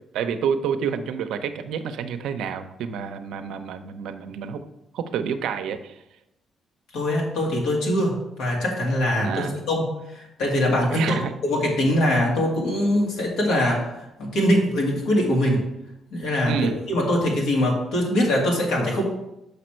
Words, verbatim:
Tại vì tôi tôi chưa hình dung được là cái cảm giác nó sẽ như thế nào khi mà mà mà mà mình mình mình, mình hút hút từ điếu cày ấy. Tôi á, tôi thì tôi chưa, và chắc chắn là tôi sẽ À, không. Tại vì là bản thân tôi cũng có một cái tính là tôi cũng sẽ rất là kiên định với những quyết định của mình, nên là kiểu khi ừ. mà tôi thấy cái gì mà tôi biết là tôi sẽ cảm thấy không